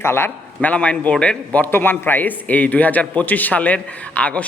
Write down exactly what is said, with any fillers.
colour melamine বোর্ডের বর্তমান price এই দুই হাজার পঁচিশ সালের আগস্ট